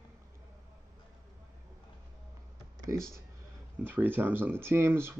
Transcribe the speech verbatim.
Paste. And three times on the teams.